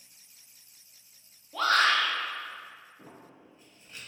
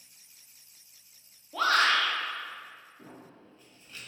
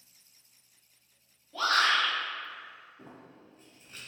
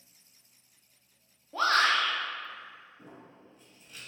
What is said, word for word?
(no speech)